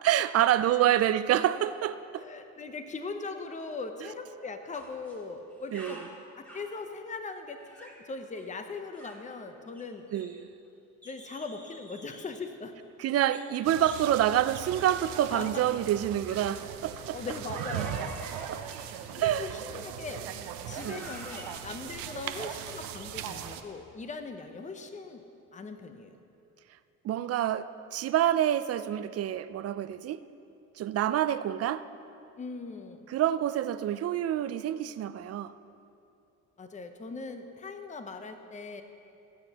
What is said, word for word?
알아 놓아야 되니까. 네 이게 기본적으로 체력도 약하고 뭐 이렇게 좀 네. 밖에서 생활하는 게 참 저 이제 야생으로 가면 저는 네. 이제 잡아먹히는 거죠 사실상. 그냥 이불 밖으로 나가는 순간부터 방전이 되시는구나. 어 네 맞아요. 특히 힘든 게 집에서는 남들보다 훨씬 더 관계가 많고 일하는 양이 훨씬 많은 편이에요. 뭔가 집 안에서 좀 이렇게 뭐라고 해야 되지? 좀 나만의 공간? 음. 그런 곳에서 좀 효율이 생기시나 봐요. 맞아요. 저는 타인과 말할 때